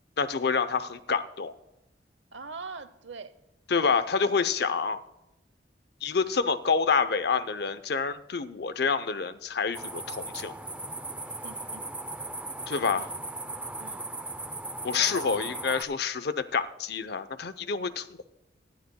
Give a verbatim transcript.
那就会让他很感动。啊，对，对吧？他就会想，一个这么高大伟岸的人，竟然对我这样的人采取了同情，对吧？我是否应该说十分的感激他？那他一定会痛苦。